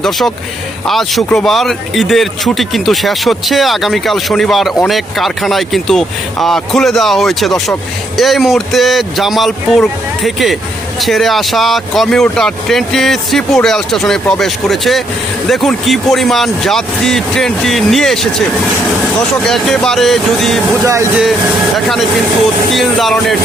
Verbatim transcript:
দর্শক, আজ শুক্রবার, ঈদের ছুটি কিন্তু শেষ হচ্ছে। আগামীকাল শনিবার অনেক কারখানায় কিন্তু খুলে দেওয়া হয়েছে। দর্শক, এই মুহূর্তে জামালপুর থেকে ছেড়ে আসা কমিউটার ট্রেনটি শ্রীপুর রেল স্টেশনে প্রবেশ করেছে। দেখুন কি পরিমাণ যাত্রী ট্রেনটি নিয়ে এসেছে। দর্শক, একেবারে যদি বোঝায় যে এখানে কিন্তু তিন ধরনের